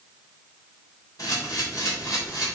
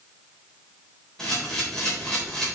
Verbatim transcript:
(no speech)